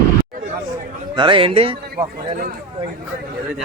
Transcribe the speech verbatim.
ధర ఏంటి?